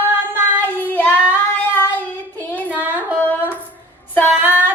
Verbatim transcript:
माई आई आई थी ना हो सा